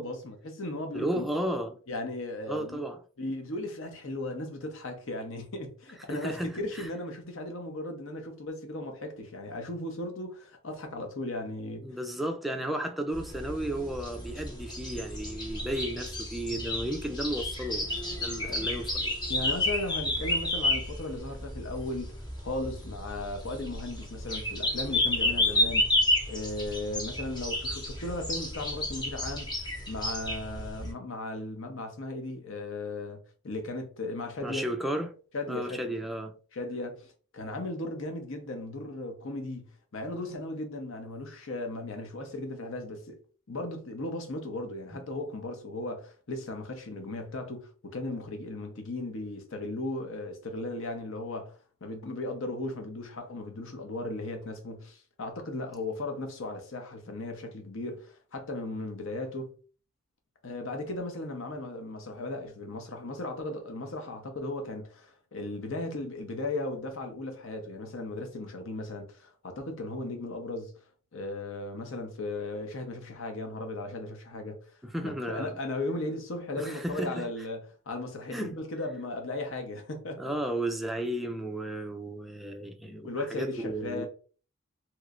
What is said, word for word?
بصمة، تحس إن هو اللي هو بيقول آه، يعني آه آآ طبعًا. بي بيقول إفيهات حلوة، الناس بتضحك يعني أنا ما أفتكرش إن أنا ما شُفتش عادل إمام مجرد إن أنا شُفته بس كده وما ضحكتش، يعني أشوفه صورته أضحك على طول يعني. بالضبط، يعني هو حتى دوره الثانوي هو بيأدّي فيه، يعني بي بيبيّن نَفْسه فيه، ده ويمكن ده اللي وصّله، ده اللي خلّاه يوصل يعني. يعني مثلًا لو هنتكلم مثلًا عن الفترة اللي ظهر فيها في الأول خالص مع فؤاد المهندس مثلًا في الأفلام اللي كان بيعملها زمان، آآ مثلًا لو ش ش شُفت له الفيلم بتاع مراتي مدير عام مع م مع ال مع اسمها إيه دي، آآ اللي كانت مع مع شادية. شويكار؟ شادية، آه، شادية، شادية آه. شادية، كان عامل دور جامد جدًا، دور كوميدي، مع إنه دور ثانوي جدًا يعني ما لوش م يعني مش مؤثر جدًا في الأحداث، بس برضه له بصمته برضه، يعني حتى وهو كومبارس وهو لسه ما خدش النجومية بتاعته، وكان المخرج المنتجين بيستغلوه آآ استغلال يعني اللي هو ما بي ما بيقدّروهوش، ما بيدّوش حقه، ما بيدّولوش الأدوار اللي هي تناسبه. أعتقد لأ، هو فرض نفسه على الساحة الفنية بشكل كبير حتى من من بداياته. آآ بعد كده مثلًا لمّا عمل م مسرح بدأ في المسرح، المسرح أعتقد المسرح أعتقد هو كان البداية الب البداية والدفعة الأولى في حياته، يعني مثلًا مدرسة المشاغبين مثلًا، أعتقد كان هو النجم الأبرز. آآ مثلًا في شاهد ما شافش حاجة، يا نهار أبيض على شاهد ما شافش حاجة! كنت أنا أنا يوم العيد الصبح لازم أتفرّج على ال على المسرحيتين دول كده قبل ما قبل أي حاجة. آه، والزعيم و و والواد سيد وحاجات الشغال. و